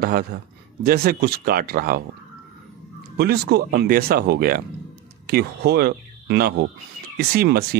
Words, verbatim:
रहा था, जैसे कुछ काट रहा हो। पुलिस को अंदेशा हो गया कि हो न हो इसी मशीन